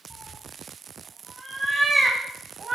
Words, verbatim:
(no speech)